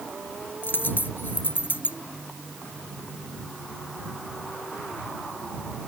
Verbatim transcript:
(no speech)